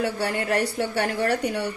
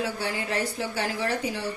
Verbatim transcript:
కానీ రైస్ లో కానీ కూడా తినవచ్చు.